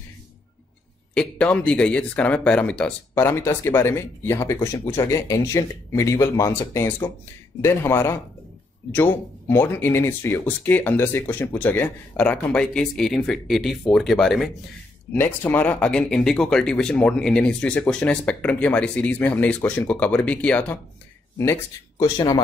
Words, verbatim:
एक टर्म दी गई है जिसका नाम है पैरामीटर्स। पैरामीटर्स के बारे में यहाँ पे क्वेश्चन पूछा गया, एंशियंट मिडीवल मान सकते हैं इसको। देन हमारा जो मॉडर्न इंडियन हिस्ट्री है उसके अंदर से क्वेश्चन पूछा गया अराकम केस एटीन एटी फोर के बारे में। नेक्स्ट हमारा again Indigo cultivation modern Indian history से क्वेश्चन है। स्पेक्ट्रम की हमारी सीरीज में हमने इस क्वेश्चन को कवर भी किया था। नेक्स्ट क्वेश्चन हमारा